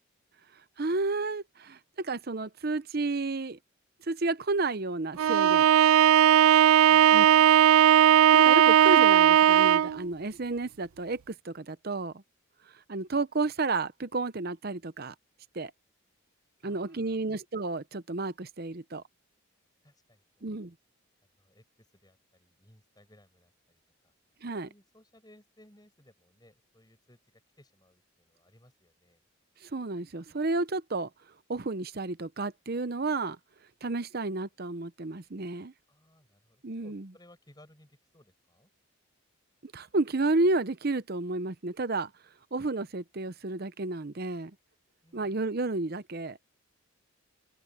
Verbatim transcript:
ああ、なんかその通知通知が来ないような制限。うん。なんかよく来るじゃないですか。あの、だあの エスエヌエス だと X とかだと、あの投稿したらピコーンって鳴ったりとかして、あのお気に入りの人をちょっとマークしていると。確かにこう、うん。あの X であったり、インスタグラムだったりとか、はい。そういうソーシャル エスエヌエス でもね、そういう通知が来てしまうっていうのはありますよね。そうなんですよ。それをちょっとオフにしたりとかっていうのは、試したいなとは思ってますね。ああ、なるほど。結構うん。それは気軽にできそうですか？多分気軽にはできると思いますね。ただ、オフの設定をするだけなんで、まあ、うん。夜夜にだけ